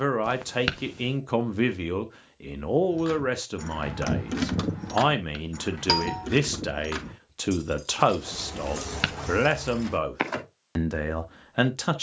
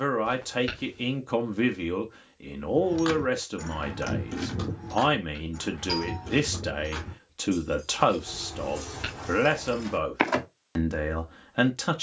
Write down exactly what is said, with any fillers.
Whenever I take it in convivial in all the rest of my days, I mean to do it this day to the toast of bless 'em both. Vendale, and touching